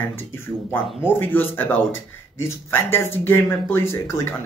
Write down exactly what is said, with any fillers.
And if you want more videos about this fantastic game, please click on